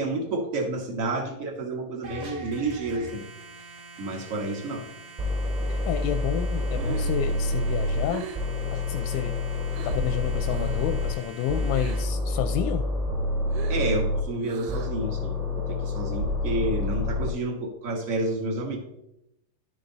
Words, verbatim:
há muito pouco tempo na cidade, queria fazer uma coisa bem, bem ligeira, assim. Mas fora isso, não. É, e é bom, é bom você, você viajar, se você tá planejando para Salvador, para Salvador, mas sozinho? É, eu costumo viajar sozinho, assim. Vou ter que ir sozinho, porque não tá coincidindo com as férias dos meus amigos.